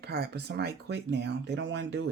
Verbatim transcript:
pot, but somebody quit now. They don't want to do it.